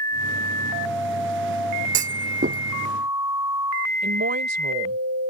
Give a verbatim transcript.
In Moyne's home,